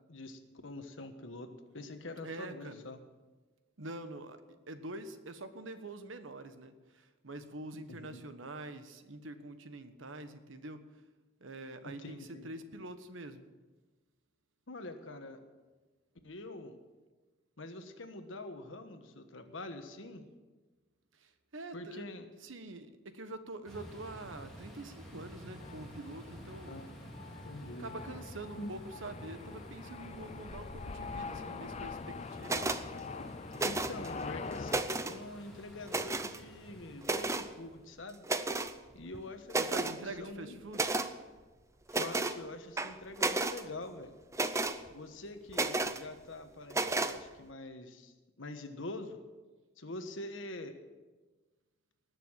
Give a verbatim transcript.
de como ser um piloto. Pensei que era só, é, cara. só. Não, não. É dois, é só quando é voos menores, né? Mas voos internacionais, uhum. intercontinentais, entendeu? É, aí tem que ser três pilotos mesmo. Olha, cara, eu... Mas você quer mudar o ramo do seu trabalho, assim? É, porque... sim, é que eu já tô, eu já tô há trinta e cinco anos, né, como piloto, então acaba cansando um pouco, sabe? Eu tava pensando em mudar um pouco de vida, assim, pensar na expectativa. Então, um entregador de fast food, sabe? E eu acho que essa entrega de fast food, eu acho essa entrega muito legal, velho. Você que já tá aparentemente mais, mais idoso, se você